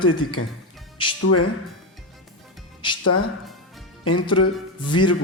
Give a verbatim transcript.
hipotética. Isto é, está entre vírgulas.